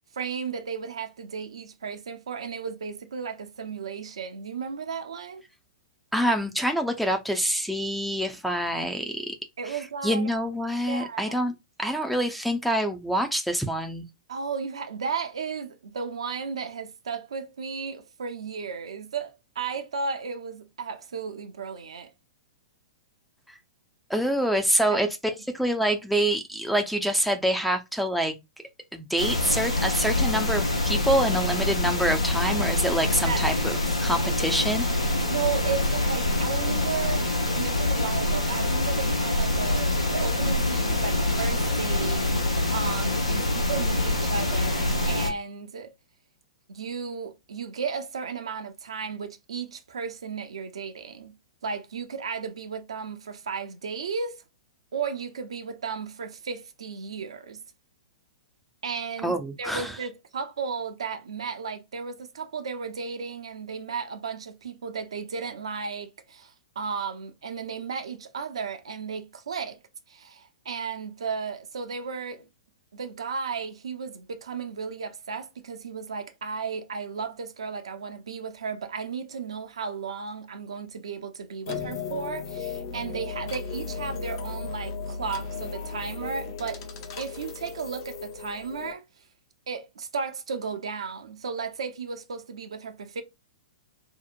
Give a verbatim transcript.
frame that they would have to date each person for, and it was basically like a simulation. Do you remember that one? I'm trying to look it up to see if I, It was you like, know what? I yeah. don't, I don't really think I watched this one. Oh, you had that is the one that has stuck with me for years. I thought it was absolutely brilliant. Oh, it's so it's basically like they, like you just said, they have to like date cert a certain number of people in a limited number of time, or is it like some type Yes. of competition? So it's like I remember this was a while ago. I remember they had like a the opening scene was like a first date, um, and people meet each other, and you you get a certain amount of time with each person that you're dating. Like you could either be with them for five days or you could be with them for fifty years. And Oh. there was this couple that met, like there was this couple they were dating and they met a bunch of people that they didn't like. Um, and then they met each other and they clicked. And the so they were the guy, he was becoming really obsessed because he was like, I I love this girl, like I want to be with her, but I need to know how long I'm going to be able to be with her for. And they had they each have their own like clock, so the timer, but if you take a look at the timer, it starts to go down. So let's say if he was supposed to be with her for fifty